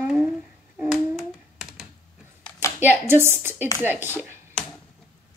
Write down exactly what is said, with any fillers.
Yeah, just it's like here.